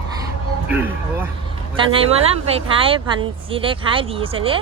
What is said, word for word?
กันให้มาล่ำไปขายพันสีได้ขายดีเสร็จเลย